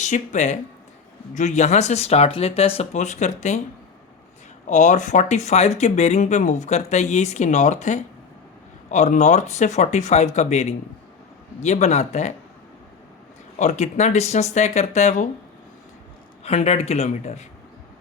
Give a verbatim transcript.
Ship है जो यहाँ से स्टार्ट लेता है सपोज करते हैं और पैंतालीस के बेरिंग पे मूव करता है, ये इसकी नॉर्थ है और नॉर्थ से पैंतालीस का बेरिंग ये बनाता है और कितना डिस्टेंस तय करता है वो हंड्रेड किलोमीटर।